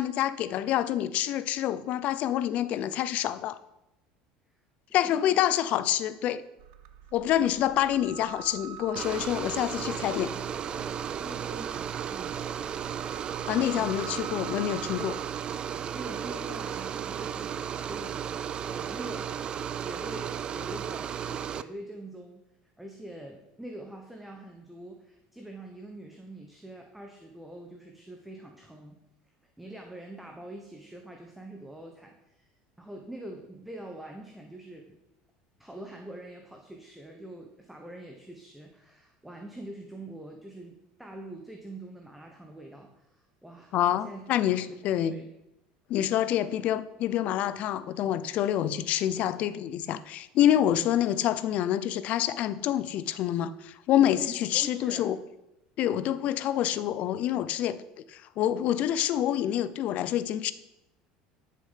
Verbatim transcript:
们家给的料，就你吃着吃着，我忽然发现我里面点的菜是少的，但是味道是好吃。对，我不知道你说的巴黎哪家好吃，你跟我说一说，我下次去踩点。啊，那家我没有去过，我也没有听过。绝对正宗，而且那个的话分量很足，基本上一个女生你吃二十多欧就是吃的非常撑。你两个人打包一起吃的话，就三十多欧才，然后那个味道完全就是，好多韩国人也跑去吃，就法国人也去吃，完全就是中国就是大陆最正宗的麻辣烫的味道，哇！好，那你对你说这些 B B B B 麻辣烫，我等我周六我去吃一下，对比一下，因为我说那个俏厨娘呢，就是它是按重去称的嘛，我每次去吃都是我，对我都不会超过十五欧，因为我吃的也。我我觉得十五欧以内对我来说已经